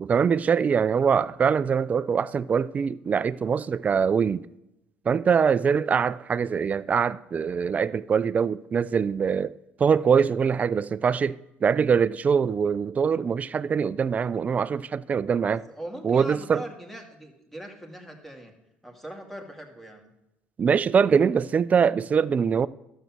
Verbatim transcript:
وكمان بن شرقي يعني هو فعلا زي ما انت قلت هو احسن كواليتي لعيب في مصر كوينج. فانت ازاي تقعد حاجه زي يعني تقعد آه، لعيب بالكواليتي ده وتنزل آه، طاهر كويس وكل حاجه، بس ما ينفعش تلعب لي جراديشور و- وطاهر ومفيش حد تاني قدام معاهم، وامام عاشور مفيش حد تاني قدام معاهم. هو ممكن وهو ده يلعب السبب. بطاهر جناح، جناح في الناحيه التانيه. انا بصراحه طاهر بحبه يعني. ماشي طاهر جميل، بس انت بسبب ان هو